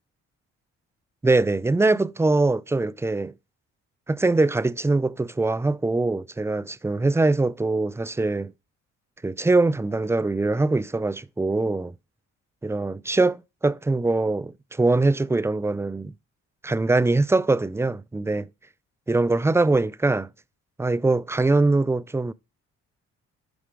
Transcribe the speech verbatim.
네네. 옛날부터 좀 이렇게 학생들 가르치는 것도 좋아하고, 제가 지금 회사에서도 사실 그 채용 담당자로 일을 하고 있어가지고, 이런 취업 같은 거 조언해주고 이런 거는 간간히 했었거든요. 근데 이런 걸 하다 보니까, 아, 이거 강연으로 좀